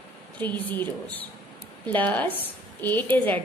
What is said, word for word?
three zeros plus eight is at